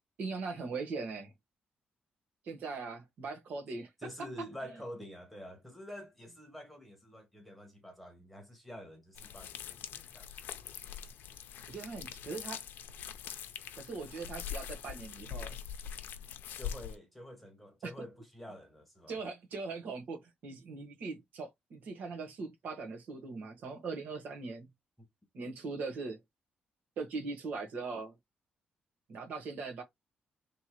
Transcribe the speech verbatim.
应用那很危险哎。现在啊 ，vibe coding 这是 vibe coding 啊，对啊，可是那也是 vibe coding 也是乱有点乱七八糟，你还是需要有人就是帮你试看。我觉得很，可是他，可是我觉得他只要在半年以后就会就会成功，就会不需要人了，是吗？就很就很恐怖。你你你自己从你自己看那个速发展的速度嘛，从二零二三年年初的是就 G T 出来之后，然后到现在吧。